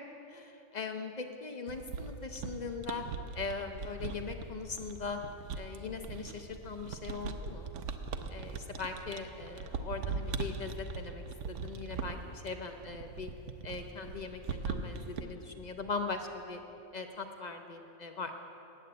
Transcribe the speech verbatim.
Emm, peki Yunanistan'a taşındığında, eee, böyle yemek konusunda, eee, yine seni şaşırtan bir şey oldu mu? Eee, işte, belki, eee, orada, hani, bir lezzet denemek istedin, yine belki bir şeye ben eee, bir, eee, kendi yemeklerinden benzediğini düşün ya da bambaşka bir, eee, tat verdiğin, eee, var mı?